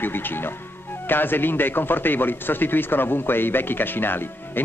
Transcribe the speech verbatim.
più vicino. Case linde e confortevoli sostituiscono ovunque i vecchi cascinali e